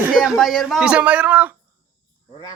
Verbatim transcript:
Sige, ang bayar mo. Kisang bayar mo?